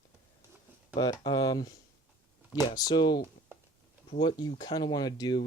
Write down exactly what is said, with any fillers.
But, um, yeah, so what you kind of want to do